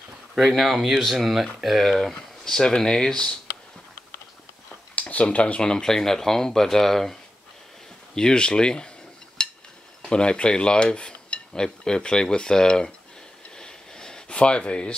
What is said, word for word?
Right now I'm using uh, seven A's sometimes when I'm playing at home, but uh, usually when I play live I, I play with uh, five A's.